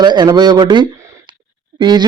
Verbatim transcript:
ఎనభై ఒకటి పీజీ